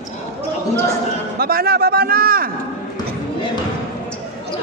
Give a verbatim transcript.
Baba na, baba na!